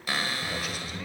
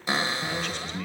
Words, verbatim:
Purchase was made.